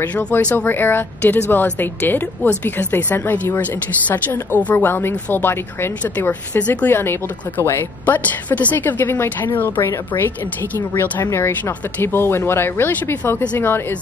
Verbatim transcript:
original voiceover era did as well as they did was because they sent my viewers into such an overwhelming full body cringe that they were physically unable to click away. But for the sake of giving my tiny little brain a break and taking real-time narration off the table when what I really should be focusing on is